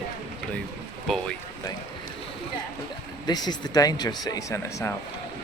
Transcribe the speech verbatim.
Blue boy thing. This is the danger of City Centre South.